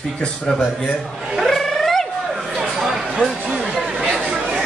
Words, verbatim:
Speak us for a bit, yeah?